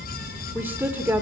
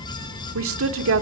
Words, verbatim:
We stood together